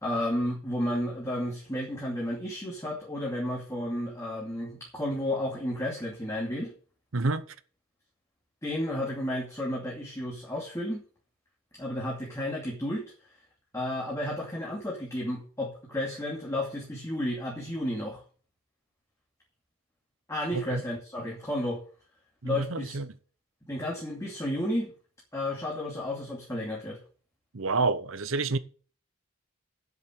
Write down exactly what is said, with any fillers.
ähm, wo man dann sich melden kann, wenn man Issues hat oder wenn man von ähm, Convo auch in Grassland hinein will. Mhm. Den hat er gemeint, soll man bei Issues ausfüllen, aber da hatte keiner Geduld. Uh, aber er hat auch keine Antwort gegeben, ob Grassland läuft jetzt bis Juli, äh, bis Juni noch. Ah, nicht Grassland, sorry, Convo. Läuft bis, den ganzen, bis zum Juni, uh, schaut aber so aus, als ob es verlängert wird. Wow, also das hätte ich nicht